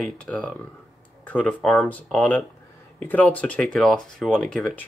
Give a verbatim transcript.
um, coat of arms on it. You could also take it off if you want to give it to